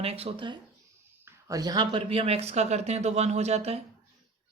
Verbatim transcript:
x होता है, और यहाँ पर भी हम एक्स का करते हैं तो वन हो जाता है,